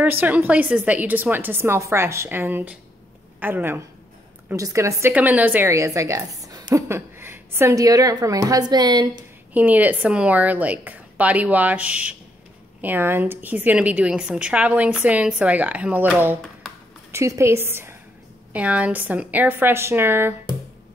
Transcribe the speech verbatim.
There are certain places that you just want to smell fresh, and I don't know. I'm just gonna stick them in those areas, I guess. Some deodorant for my husband. He needed some more like body wash, and he's gonna be doing some traveling soon, so I got him a little toothpaste and some air freshener.